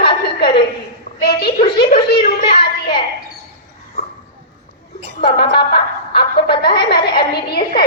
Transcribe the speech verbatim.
हासिल करेगी। बेटी खुशी खुशी रूम में आती है। मामा पापा, आपको पता है मैंने एम बी बी एस का